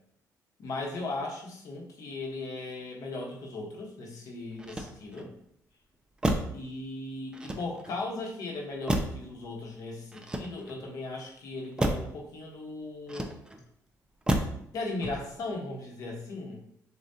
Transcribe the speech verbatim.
Mas eu acho sim que ele é melhor do que os outros nesse, nesse sentido. E, e por causa que ele é melhor do que os outros nesse sentido, eu também acho que ele tem um pouquinho do, de admiração, vamos dizer assim.